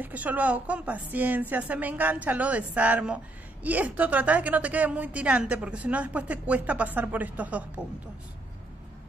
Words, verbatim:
Es que yo lo hago con paciencia, se me engancha, lo desarmo. Y esto trata de que no te quede muy tirante, porque si no después te cuesta pasar por estos dos puntos.